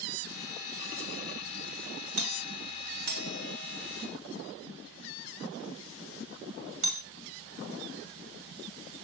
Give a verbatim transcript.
(no speech)